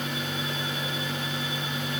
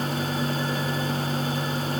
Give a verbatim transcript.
(no speech)